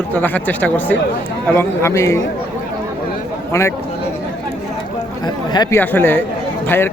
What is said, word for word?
রাখার চেষ্টা করছি এবং আমি অনেক হ্যাপি আসলে ভাইয়ের